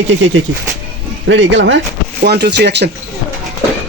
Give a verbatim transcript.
কে কে কে কে ready গেলাম হ্যাঁ one two three action